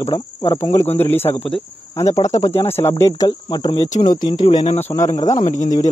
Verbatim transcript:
படம் வர பொங்கலுக்கு வந்து ரிலீஸ் ஆக போகுது. அந்த படத்தை பற்றியான சில அப்டேட்கள் மற்றும் எச் வினோத் இன்டர்வியூவில் என்னென்ன சொன்னாருங்கிறத நம்ம இந்த வீடியோ